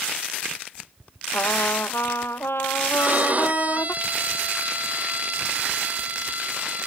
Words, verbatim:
(no speech)